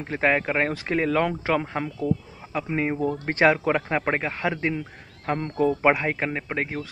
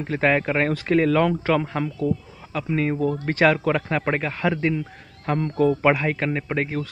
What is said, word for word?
के लिए तैयार कर रहे हैं, उसके लिए लॉन्ग टर्म हमको अपने वो विचार को रखना पड़ेगा। हर दिन हमको पढ़ाई करनी पड़ेगी,